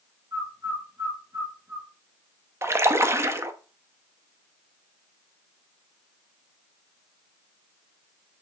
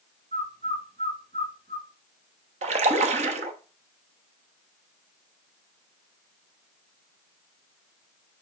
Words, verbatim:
(no speech)